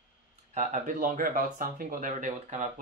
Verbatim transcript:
uh, a bit longer about something, whatever they would come up with.